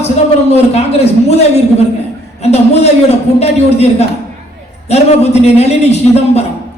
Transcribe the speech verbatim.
சிதம்பரம் ஒரு காங்கிரஸ் மூதேவி இருக்கு பாருங்க, அந்த மூதேவியோட பொண்டாட்டி ஒருத்தி இருக்கா, தர்மபுத்திரி நளினி சிதம்பரம்.